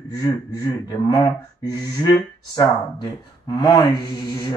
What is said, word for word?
je, je de mon, je, ça de mange.